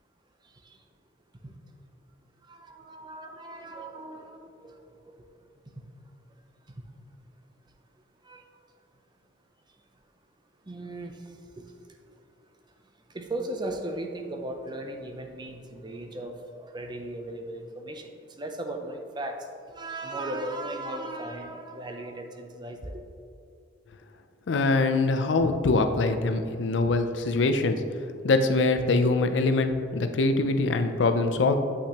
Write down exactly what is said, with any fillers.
It forces us to rethink about learning even means in the age of readily available information. It's less about knowing facts and more about knowing how to find, evaluate, and synthesize them. And how to apply them in novel situations. That's where the human element, the creativity, and problem solve